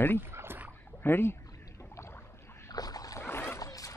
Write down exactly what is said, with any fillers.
Ready? Ready?